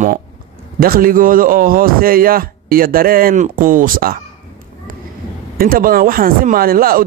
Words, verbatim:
dakhligooda oo hooseeya iyo dareen quus ah inta badan waxaan si maalin la